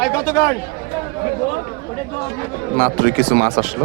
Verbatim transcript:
মাত্র কিছু মাছ আসলো।